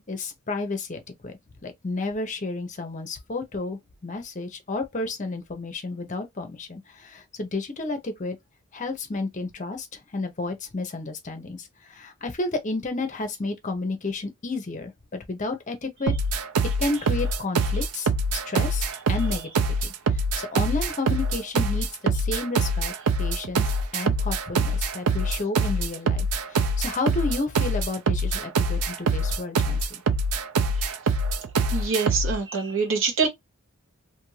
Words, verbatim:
is privacy etiquette, like never sharing someone's photo, message, or personal information without permission. So, digital etiquette helps maintain trust and avoids misunderstandings. I feel the internet has made communication easier, but without etiquette, it can create conflicts, stress, and negativity. So, online communication needs the same respect, patience, and thoughtfulness that we show in real life. So, how do you feel about digital etiquette in today's world, Nancy? Yes, uh, Tanvi, digital